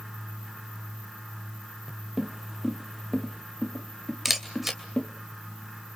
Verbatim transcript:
(no speech)